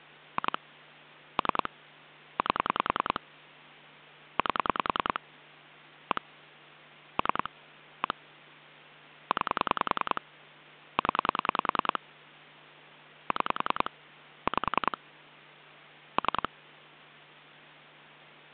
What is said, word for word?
(no speech)